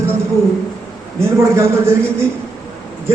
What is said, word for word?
నేను కూడా గెలవడం జరిగింది.